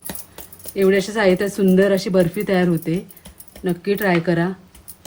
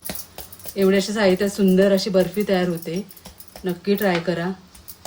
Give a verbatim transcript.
एवढ्याशा साहित्यात सुंदर अशी बर्फी तयार होते. नक्की ट्राय करा.